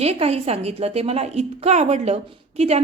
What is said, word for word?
जे काही सांगितलं ते मला इतकं आवडलं की त्या